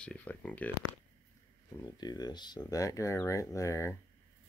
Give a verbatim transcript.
See if I can get him to do this. So that guy right there